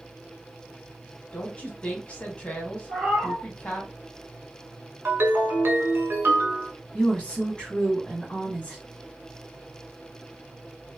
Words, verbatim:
Don't you think, said Traddles, you could cop? You are so true and honest.